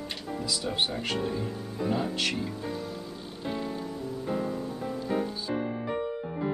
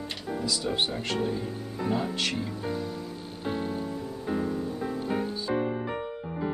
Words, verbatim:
This stuff's actually not cheap.